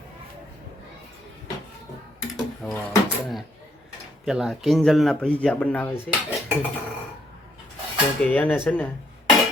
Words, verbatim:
પેલા કિંજલના ભજીયા બનાવે છે કેમ કે એને છે ને